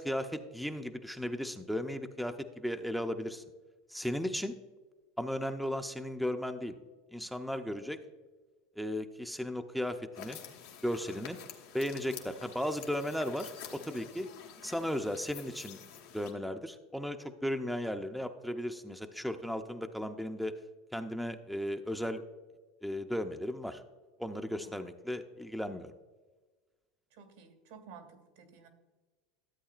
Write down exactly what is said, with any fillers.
kıyafet, giyim gibi düşünebilirsin. Dövmeyi bir kıyafet gibi ele alabilirsin. Senin için ama önemli olan senin görmen değil. İnsanlar görecek e, ki senin o kıyafetini, görselini beğenecekler. Ha, bazı dövmeler var. O tabii ki sana özel, senin için dövmelerdir. Onu çok görülmeyen yerlerine yaptırabilirsin. Mesela tişörtün altında kalan benim de kendime e, özel e, dövmelerim var. Onları göstermekle ilgilenmiyorum. Çok iyi, çok mantıklı dediğin.